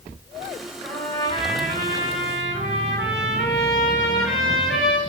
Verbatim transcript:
(no speech)